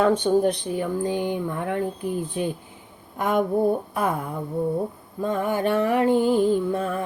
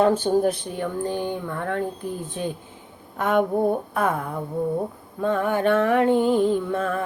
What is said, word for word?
રામ સુંદર શ્રી અમને મહારાણી કી જય. આવો આવો મહારાણી મા